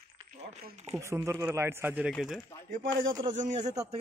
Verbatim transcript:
খুব সুন্দর করে লাইট সাজিয়ে রেখেছে। এপারে যতটা জমি আছে তার থেকে